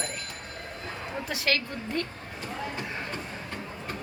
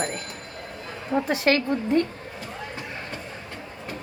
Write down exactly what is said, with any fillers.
তোমার তো সেই বুদ্ধি।